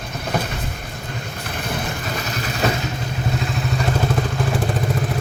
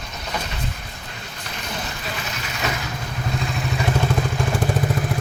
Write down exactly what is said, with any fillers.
(no speech)